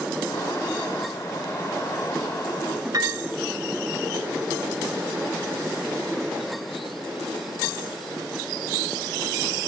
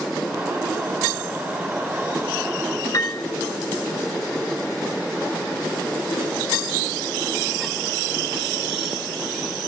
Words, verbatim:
(no speech)